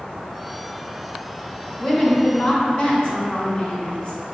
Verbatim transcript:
Women could not prevent some wrong behaviors.